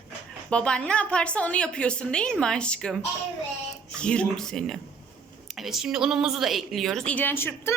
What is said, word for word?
Baban ne yaparsa onu yapıyorsun değil mi aşkım? Evet. Yerim seni. Evet, şimdi unumuzu da ekliyoruz. İyice çırptın